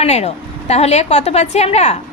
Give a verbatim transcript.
পনেরো। তাহলে কত পাচ্ছি আমরা?